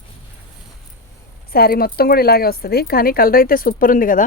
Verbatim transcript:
శారీ మొత్తం కూడా ఇలాగే వస్తుంది, కానీ కలర్ అయితే సూపర్ ఉంది కదా.